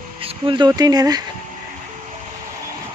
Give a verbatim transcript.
School दो तीन है ना।